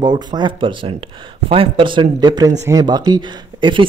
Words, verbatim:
About five percent five percent difference है। बाकी F